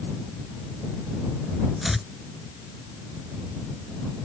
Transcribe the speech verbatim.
(no speech)